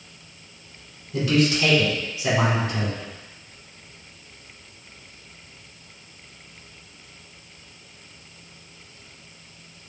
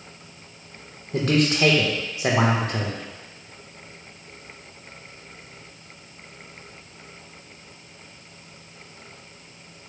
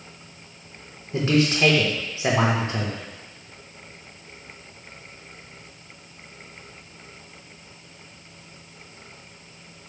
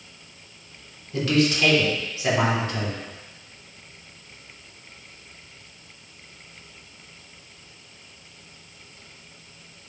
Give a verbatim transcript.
"The deuce take it," said my Uncle Toby.